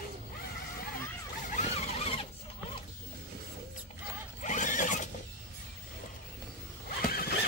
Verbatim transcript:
(no speech)